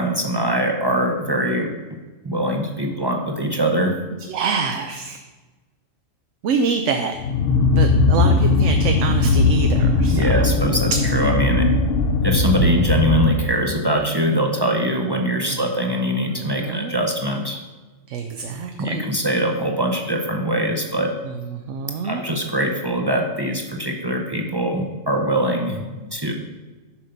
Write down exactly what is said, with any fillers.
friends and I are very willing to be blunt with each other. Yes. We need that. But a lot of people can't take honesty either. So. Yeah, I suppose that's true. I mean, if somebody genuinely cares about you, they'll tell you when you're slipping and you need to make an adjustment. Exactly. You can say it a whole bunch of different ways, but mm-hmm. I'm just grateful that these particular people are willing to